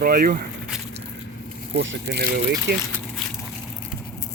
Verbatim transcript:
Кошики невеликі.